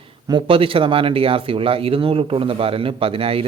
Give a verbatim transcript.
മുപ്പത് ശതമാനം D R C ഉള്ള ഇരുന്നൂറ് ടോളുന്ന ബാരലിന് പതിനായിരം